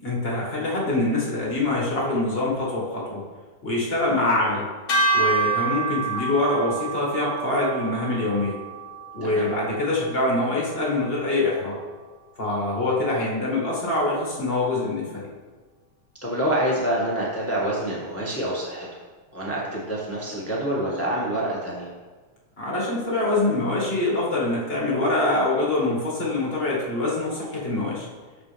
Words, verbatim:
أنت خلّي حد من الناس القديمة يشرح له النظام خطوة بخطوة، ويشتغل معاه عملي، وكمان ممكن تدّي له ورقة بسيطة فيها القواعد والمهام اليومية، تمام. وبعد كده شجّعه إن هو يسأل من غير أي إحراج، فهو كده هيندمج أسرع ويحس إن هو جزء من الفريق. طب ولو عايز بقى إن أنا أتابع وزن المواشي أو صحته، هو أنا أكتب ده في نفس الجدول والّا أعمل ورقة تانية؟ علشان تتابع وزن المواشي الأفضل إنك تعمل ورقة أو جدول منفصل لمتابعة الوزن وصحة المواشي.